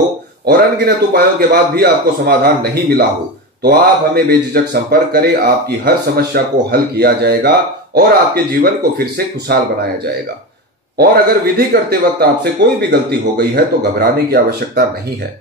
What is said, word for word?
और अनगिनत उपायों के बाद भी आपको समाधान नहीं मिला हो तो आप हमें बेझिझक संपर्क करें। आपकी हर समस्या को हल किया जाएगा और आपके जीवन को फिर से खुशहाल बनाया जाएगा। और अगर विधि करते वक्त आपसे कोई भी गलती हो गई है तो घबराने की आवश्यकता नहीं है।